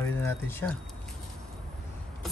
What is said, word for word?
na natin siya.